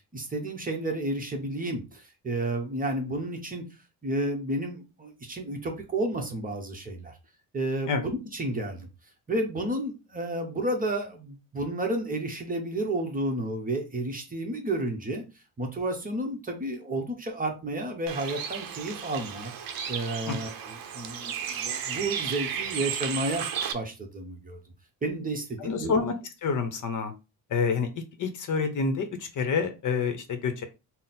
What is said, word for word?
İstediğim şeylere erişebileyim. Eee, yani bunun için, eee, benim için ütopik olmasın bazı şeyler. Eee, Evet. bunun için geldim ve bunun, eee, burada bunların erişilebilir olduğunu ve eriştiğimi görünce motivasyonum tabii oldukça artmaya ve hayattan keyif almaya, Hı eee, bu zevki yaşamaya başladığımı gördüm. Benim de Şunu istediğim buydu. sormak istiyorum sana. Eee, hani, ilk ilk söylediğinde üç kere, eee, işte, göç